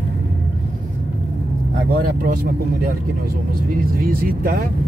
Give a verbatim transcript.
Agora a próxima comunidade que nós vamos visitar